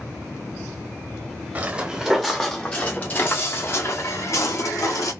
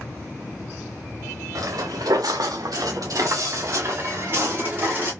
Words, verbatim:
(no speech)